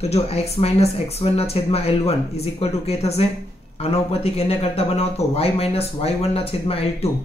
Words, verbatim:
तो जो x minus x one ना छेद में L one is equal to के थशे आना उपरथी केने करता बनाવો तो y माइनस वाय वन ना छेद में एल टू